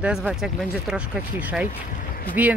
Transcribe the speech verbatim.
odezwać, jak będzie troszkę ciszej. Wbiję